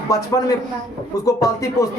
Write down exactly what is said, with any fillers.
बचपन में उसको पालती पोसती